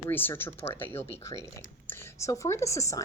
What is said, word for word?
research report that you'll be creating. So for this assignment,